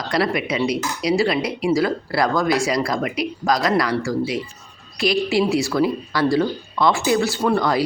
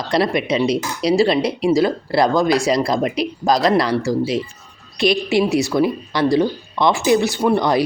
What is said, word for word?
పక్కన పెట్టండి. ఎందుకంటే ఇందులో రవ్వ వేసాం కాబట్టి బాగా నానుతుంది. కేక్ టిన్ తీసుకొని అందులో హాఫ్ టేబుల్ స్పూన్ ఆయిల్